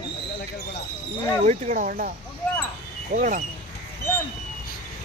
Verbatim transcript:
ಹೋಯ್ತು ಕಣ ಅಣ್ಣ ಹೋಗೋಣ.